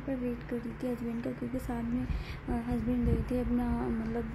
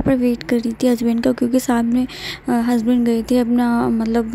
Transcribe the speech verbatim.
पर वेट कर रही थी हस्बैंड का, क्योंकि सामने हस्बैंड गए थे अपना मतलब